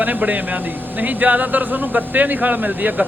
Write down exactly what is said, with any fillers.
ਨੇ ਬੜੇਵਿਆਂ ਦੀ ਨਹੀਂ, ਜ਼ਿਆਦਾਤਰ ਤੁਹਾਨੂੰ ਗੱਤੇ ਦੀ ਖਲ ਮਿਲਦੀ ਹੈ।